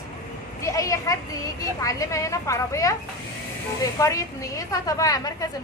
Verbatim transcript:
دي اي حد يجي يتعلمها هنا في عربيه في قريه نقيطه تبع مركز